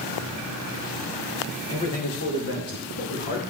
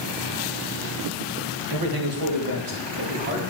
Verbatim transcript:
Everything is for the benefit of the heart.